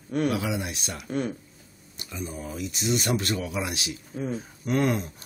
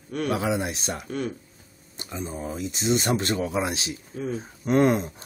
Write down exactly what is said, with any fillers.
わからないしさ、うん、あのいつ散歩してるかわからんし、うん、うん